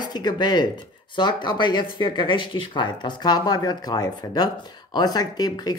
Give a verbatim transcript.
Die geistige Welt sorgt aber jetzt für Gerechtigkeit. Das Karma wird greifen. Ne? Außerdem kriegst